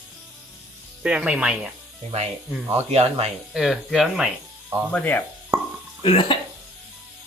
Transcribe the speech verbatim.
เป็นยังใหม่ๆอ่ะใหม่ๆอ๋อเกลือมันใหม่เออเกลือมันใหม่อ๋อไม่แซ่บ